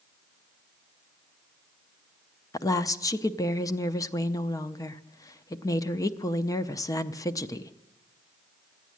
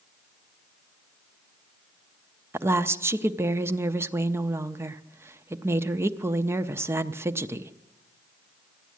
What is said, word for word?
At last she could bear his nervous way no longer. It made her equally nervous and fidgety.